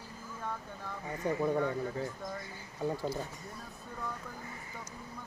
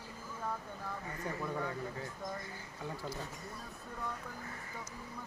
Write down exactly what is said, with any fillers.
ஆசை கொடுக்கல எங்களுக்கு எல்லாம் சொல்கிறேன்.